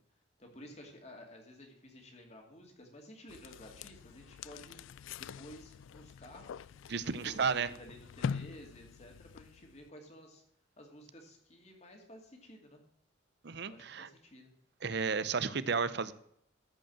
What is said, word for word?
Então por isso que acho que, às vezes é difícil a gente lembrar músicas, mas se a gente lembra os artistas, a gente pode depois buscar, destrinchar, né? Ali do Deleuze, etcétera, pra gente ver quais são as, as músicas que mais fazem sentido, né? Uhum. Faz sentido. É, você acha que o ideal é fazer